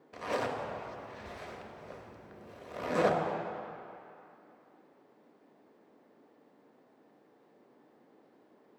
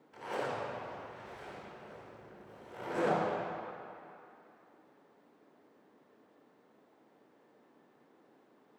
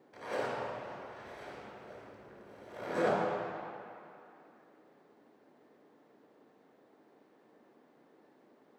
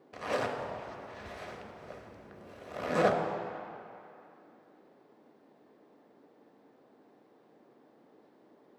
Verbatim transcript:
(no speech)